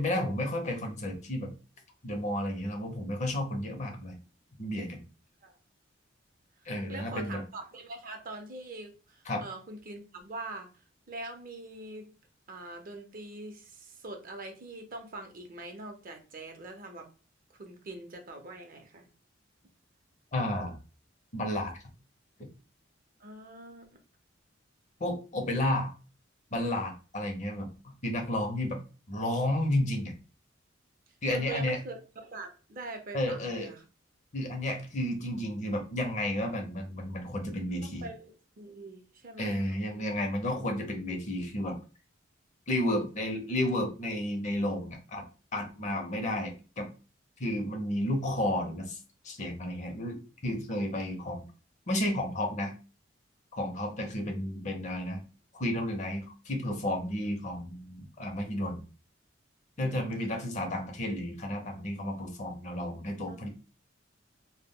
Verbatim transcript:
ไม่ได้ผมไม่ค่อยไปคอนเสิร์ตที่แบบเดอะมอลล์อะไรอย่างเงี้ยแล้วเพราะผมไม่ค่อยชอบคนเยอะมากเลยเบียดกันเออแล้วถ้าแล้วขอเป็นแบบถามต่อได้ไหมคะตอนที่ครับเอ่อคุณกินถามว่าแล้วมีอ่าดนตรีสดอะไรที่ต้องฟังอีกไหมนอกจากแจ๊สแล้วทำแบบคุณกินจะตอบว่ายังไงคะอ่าบัลลาดครับอ่าพวกโอเปร่าบัลลาดอะไรเงี้ยแบบคือนักร้องที่แบบร้องจริงๆอ่ะคืออันเนี้ยอันเนี้ย ยังไม่เคยมีโอกาสได้ไปเออเออฟังเลยอะค่ะคืออันเนี้ยคือจริงๆคือแบบยังไงก็มันมันมันมันควรจะเป็นเวทีต้องไปทีใช่เออไหมยังยังไงมันก็ควรจะเป็นเวทีคือแบบรีเวิร์บในรีเวิร์บในในโรงอ่ะอัดอัดมาไม่ได้กับคือมันมีลูกคอหรือมันเสียงอะไรเงี้ยคือคือเคยไปของไม่ใช่ของท็อปนะของท็อปแต่คือเป็นเป็นอะไรนะคุยน้ำหรือไนที่เพอร์ฟอร์มที่ของอ่ามหิดลก็จะไม่มีนักศึกษาต่างประเทศหรือคณะต่างประเทศเขามาเพอร์ฟอร์มแล้วเราได้ตัวผลิต